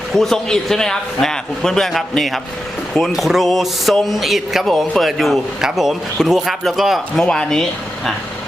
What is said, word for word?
ครูทรงอิฐใช่ไหมครับนะเพื่อนๆครับนี่ครับคุณครูทรงอิฐครับผมเปิดอยู่ครับผมคุณครูครับแล้วก็เมื่อวานนี้อ่ะ